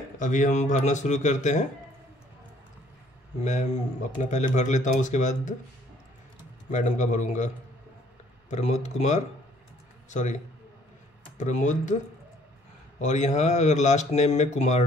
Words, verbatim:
अभी हम भरना शुरू करते हैं। मैं अपना पहले भर लेता हूँ, उसके बाद मैडम का भरूँगा। प्रमोद कुमार सॉरी प्रमोद, और यहाँ अगर लास्ट नेम में कुमार